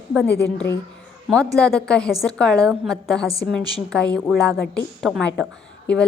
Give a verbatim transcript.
ಬಂದಿದ್ದೀನಿ ರೀ. ಮೊದಲು ಅದಕ್ಕೆ ಹೆಸರು ಕಾಳು ಮತ್ತು ಹಸಿಮೆಣ್ಸಿನ್ಕಾಯಿ, ಉಳ್ಳಾಗಡ್ಡಿ, ಟೊಮ್ಯಾಟೊ ಇವೆಲ್ಲ